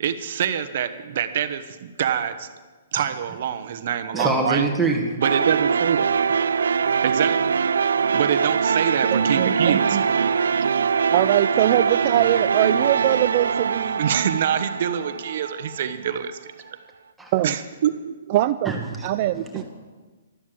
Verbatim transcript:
it says that that, that is God's title alone, his name alone. Psalms eighty-three. But it doesn't say that. Exactly. But it don't say that for King of Kings. All right, so Hezekiah, are you available to be? Nah, he's dealing with kids. He said he's dealing with kids. Oh, oh I'm sorry. I didn't see.